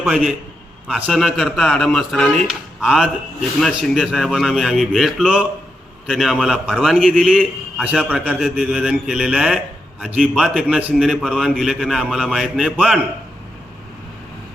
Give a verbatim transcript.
पाहिजे असं न करता आडम मास्तरांनी आज एकनाथ शिंदे साहेबांना मी आम्ही भेटलो, त्याने आम्हाला परवानगी दिली, अशा प्रकारचे निवेदन केलेलं आहे। अजिबात एकनाथ शिंदेने परवानगी दिले की नाही आम्हाला माहीत नाही, पण